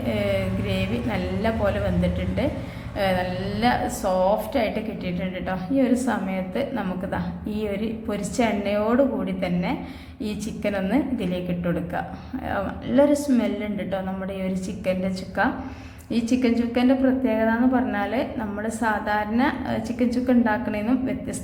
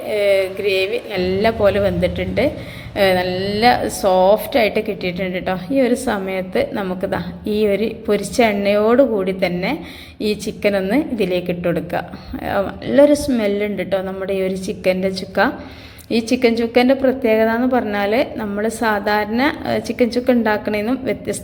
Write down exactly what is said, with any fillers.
Gravy നല്ല പോലെ വെന്തിട്ടുണ്ട്, നല്ല സോഫ്റ്റായിട്ട് കിട്ടിയിട്ടുണ്ട് കേട്ടോ. ഈ ഒരു സമയത്ത് നമുക്കിതാ ഈ ഒരു പൊരിച്ച എണ്ണയോട് കൂടി തന്നെ ഈ ചിക്കൻ ഒന്ന് ഇതിലേക്ക് ഇട്ട് കൊടുക്കുക. നല്ലൊരു സ്മെല്ലുണ്ട് കേട്ടോ നമ്മുടെ ഈ ഒരു ചിക്കൻ്റെ ചുക്ക. ഈ ചിക്കൻ ചുക്കൻ്റെ പ്രത്യേകത എന്ന് പറഞ്ഞാൽ നമ്മൾ സാധാരണ ചിക്കൻ ചുക്ക ഉണ്ടാക്കണേന്നും വ്യത്യസ്ത